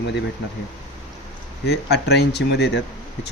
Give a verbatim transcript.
मध्ये भेटणार. हे हे अठरा इंचीमध्ये येतात.